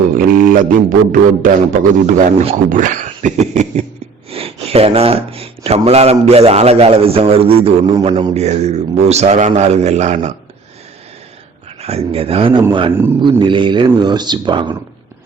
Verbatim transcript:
எல்லாத்தையும் போட்டு விட்டாங்க, பக்கத்து வீட்டுக்காரன்னு கூப்பிடாது. ஏன்னா நம்மளால முடியாது, ஆழகால விஷம் வருது, இது ஒன்றும் பண்ண முடியாது, ரொம்ப உஷாரான ஆளுங்க எல்லாம். ஆனால் இங்கே தான் நம்ம அன்பு நிலையில நம்ம யோசிச்சு பார்க்கணும்.